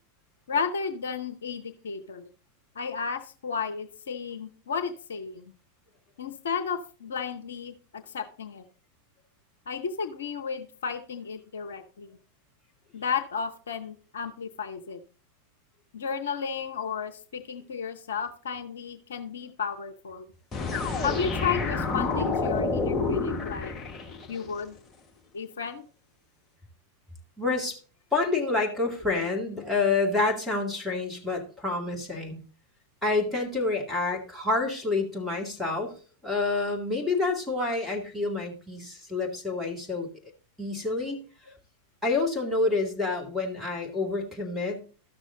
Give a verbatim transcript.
Rather than a dictator, I ask why it's saying what it's saying, instead of blindly accepting it. I disagree with fighting it directly. That often amplifies it. Journaling or speaking to yourself kindly can be powerful. Have you tried responding to your inner critic like you would a friend? Responding like a friend, uh, that sounds strange but promising. I tend to react harshly to myself. Uh, maybe that's why I feel my peace slips away so easily. I also notice that when I overcommit,